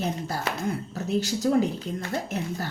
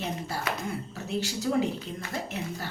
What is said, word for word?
എന്താണ്? പ്രതീക്ഷിച്ചു കൊണ്ടിരിക്കുന്നത് എന്താണ്?